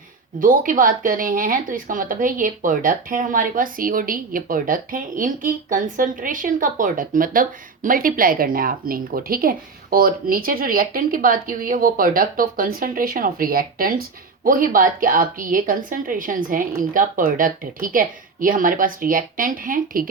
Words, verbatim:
दो की बात कर रहे हैं तो इसका मतलब है ये प्रोडक्ट है हमारे पास सी ओ डी, ये प्रोडक्ट है, इनकी कंसंट्रेशन का प्रोडक्ट मतलब मल्टीप्लाई करना है आपने इनको, ठीक है। और नीचे जो रिएक्टेंट की बात की हुई है वो product of concentration of reactants, वही बात कि आपकी ये कंसंट्रेशंस हैं इनका प्रोडक्ट, ठीक है। ये हमारे पास रिएक्टेंट हैं, ठीक है।